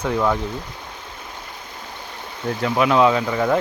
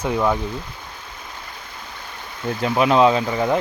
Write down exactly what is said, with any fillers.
వాగు ఇది జంపన్న వాగు అంటారు కదా.